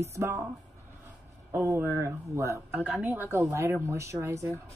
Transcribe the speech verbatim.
baseball or what? Like I need like a lighter moisturizer.